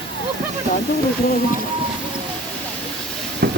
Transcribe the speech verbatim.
안쪽으로 들어가겠네.